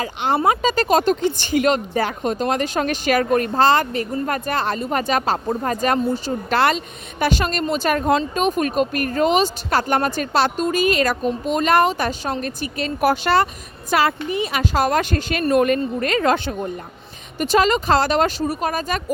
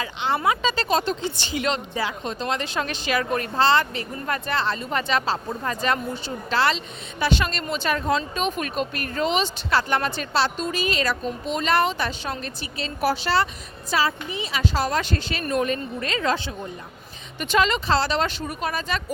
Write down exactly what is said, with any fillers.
আর আমারটাতে কত কি ছিল দেখো, তোমাদের সঙ্গে শেয়ার করি। ভাত, বেগুন ভাজা, আলু ভাজা, পাঁপড় ভাজা, মুসুর ডাল, তার সঙ্গে মোচার ঘন্ট, ফুলকপির রোস্ট, কাতলা মাছের পাতুরি, এরকম পোলাও, তার সঙ্গে চিকেন কষা, চাটনি আর সবার শেষে নলেন গুড়ের রসগোল্লা। তো চলো খাওয়া দাওয়া শুরু করা যাক।